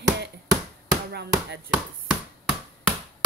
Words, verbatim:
hit around the edges.